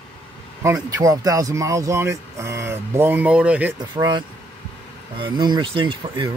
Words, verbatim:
one hundred twelve thousand miles on it. Uh, blown motor, hit the front. Uh, numerous things